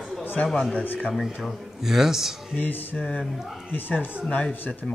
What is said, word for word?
someone that's coming to. Yes. He's um, he sells knives at the moment.